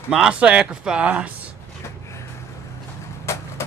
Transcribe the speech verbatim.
My sacrifice.